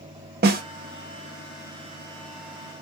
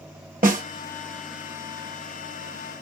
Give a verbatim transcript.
(no speech)